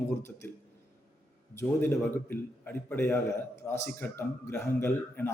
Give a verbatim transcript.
முகூர்த்தத்தில் ஜோதிட வகுப்பில் அடிப்படையாக ராசி கட்டம், கிரகங்கள் என